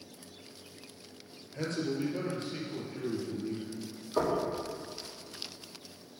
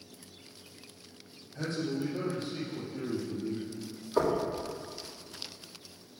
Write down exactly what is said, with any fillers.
Hence, it will be better to seek what theory you believe.